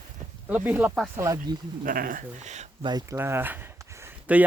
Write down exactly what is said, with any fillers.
lebih lepas lagi. Nah, gitu. Baiklah.